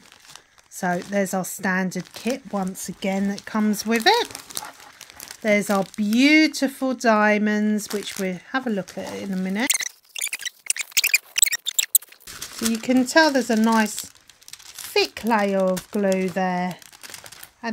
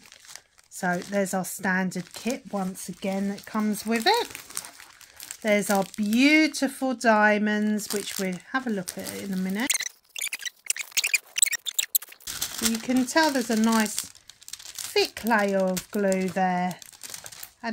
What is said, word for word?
So there's our standard kit once again that comes with it. There's our beautiful diamonds, which we'll have a look at in a minute. So you can tell there's a nice thick layer of glue there.